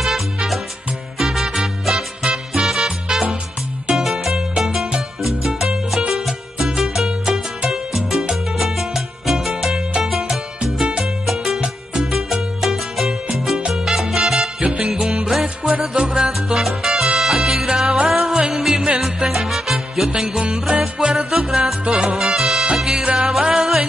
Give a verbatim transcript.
Yo tengo un recuerdo grato aquí grabado en mi mente. Yo tengo un recuerdo grato aquí grabado en